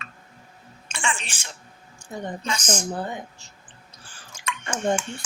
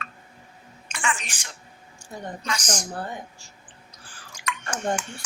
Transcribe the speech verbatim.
I love you so I love you much. so much. I love you